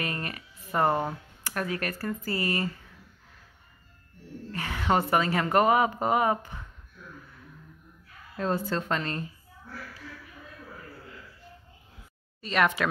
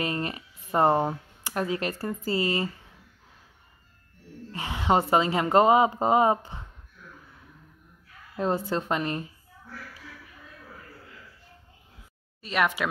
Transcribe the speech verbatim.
So as you guys can see, I was telling him, go up, go up. It was too funny. The aftermath.